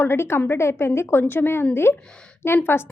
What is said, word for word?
Already complete అయిపోయింది, కొంచెమే ఉంది. నేను ఫస్ట్